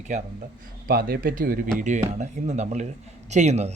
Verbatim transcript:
ാറുണ്ട്. അപ്പോൾ അതേപ്പറ്റി ഒരു വീഡിയോയാണ് ഇന്ന് നമ്മൾ ചെയ്യുന്നത്.